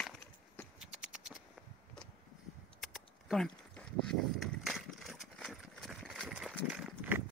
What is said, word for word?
Got him.